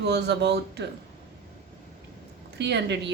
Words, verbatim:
was about three hundred years